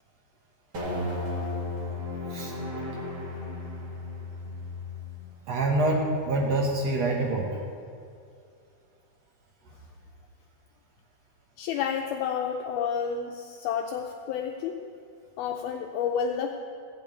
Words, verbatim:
I have not. What does she write about? She writes about all sorts of quirky, often overlooked